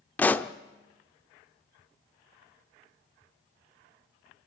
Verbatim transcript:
(no speech)